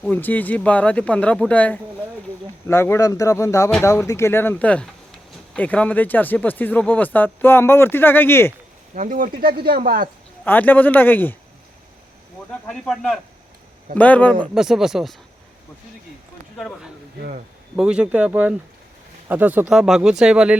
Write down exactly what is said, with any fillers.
उंची जी बारा ते पंधरा फूट आहे। लागवड अंतर आपण दहा बाय दहा वरती केल्यानंतर एकरामध्ये चारशे पस्तीस रोपं बसतात। तो आंबा वरती टाका की, वरती टाकू आंबा आतल्या बाजूला टाका की, मोठा खाली पडणार। बर बर बस बस बस बघू शकतो आपण। आता स्वतः भागवत साहेब आलेले